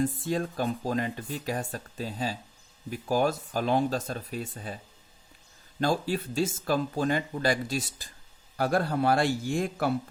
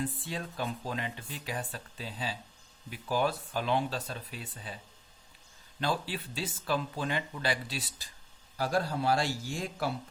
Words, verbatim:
Tangential component भी कह सकते हैं, बिकॉज अलोंग द सरफेस है। Now if this component would exist, अगर हमारा ये कंपोनेंट